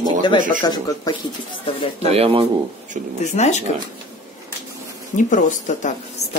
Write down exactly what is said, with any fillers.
Давай хочешь, покажу, чего? Как пакетик вставлять. Да, я могу. Что думаешь? Ты знаешь, как? Не просто так.